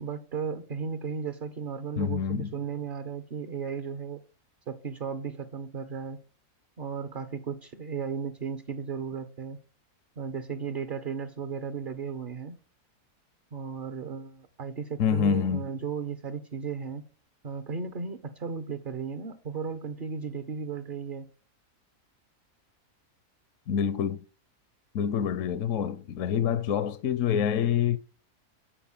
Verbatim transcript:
But कहीं न कहीं जैसा कि नॉर्मल हुँ, लोगों से भी हुँ। सुनने में आ रहा है कि एआई जो है सबकी जॉब भी ख़त्म कर रहा है और काफ़ी कुछ एआई में चेंज की भी ज़रूरत है। अ, जैसे कि डेटा ट्रेनर्स वग़ैरह भी लगे हुए हैं और अ, आईटी हुँ, सेक्टर हुँ, में हुँ। अ, जो ये सारी चीज़ें हैं अ, कहीं न कहीं अच्छा रोल प्ले कर रही हैं ना, ओवरऑल कंट्री की जीडीपी भी बढ़ रही है। बिल्कुल, बिल्कुल बढ़ रही है। देखो, रही बात जॉब्स की, जो एआई